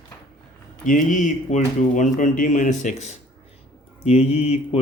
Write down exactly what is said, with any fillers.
A E equal to one twenty minus X. A E equal